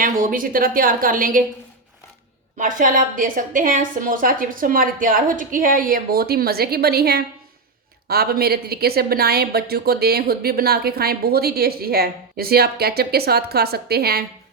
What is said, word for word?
वो भी इसी तरह तैयार कर लेंगे। माशाल्लाह आप देख सकते हैं समोसा चिप्स हमारी तैयार हो चुकी है। ये बहुत ही मज़े की बनी है। आप मेरे तरीके से बनाएं, बच्चों को दें, खुद भी बना के खाएं, बहुत ही टेस्टी है। इसे आप केचप के साथ खा सकते हैं।